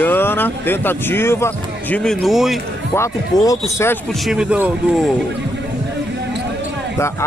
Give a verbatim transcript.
Tentativa, diminui, quatro pontos, sete para o time do, do da